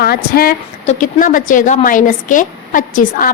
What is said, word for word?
पाँच है तो कितना बचेगा माइनस के पच्चीस। आप